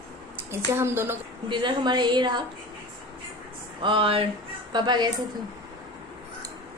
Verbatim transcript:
इससे हम दोनों डिनर हमारा ये रहा। और पापा गए थे